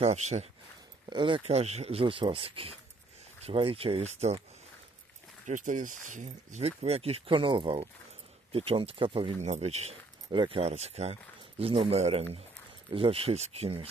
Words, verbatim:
Zawsze lekarz Zusowski. Słuchajcie, jest to, przecież to jest zwykły jakiś konował. Pieczątka powinna być lekarska, z numerem, ze wszystkim.